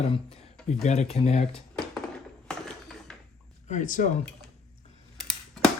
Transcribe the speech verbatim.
we've got to connect. All right, so